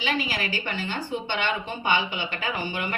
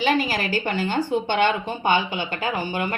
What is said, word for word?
எல்லாம் நீங்கள் ரெடி பண்ணுங்கள். சூப்பராக இருக்கும் பால் கொழுக்கட்டை. ரொம்ப ரொம்ப